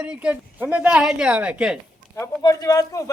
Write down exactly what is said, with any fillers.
તમે દા હે લે હવે કે આ પકોડજી વાત કો